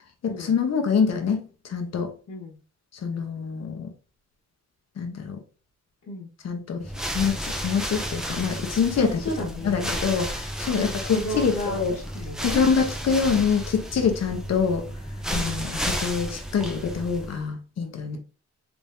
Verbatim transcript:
やっぱその方がいいんだよね。ちゃんと、うん、その、なんだろう。うん、ちゃんと気持ちっていうか、まあ一日はだけだけど、そうやっぱきっちりと自分が聞くようにきっちりちゃんと、あの、しっかり入れた方がいいんだよね。